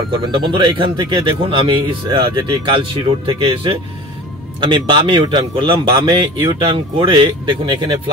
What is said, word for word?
করবেন। তো বন্ধুরা এখান থেকে দেখুন আমি যেটি কালশি রোড থেকে এসে আমি বামে ইউটার্ন করলাম। বামে ইউটার্ন করে দেখুন এখানে